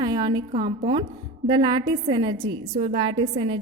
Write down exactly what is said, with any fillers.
ionic compound, the lattice energy, so lattice energy